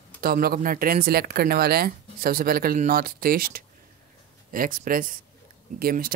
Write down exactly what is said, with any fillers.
तो हम लोग अपना ट्रेन सिलेक्ट करने वाले हैं। सबसे पहले कर नॉर्थ ईस्ट एक्सप्रेस गेम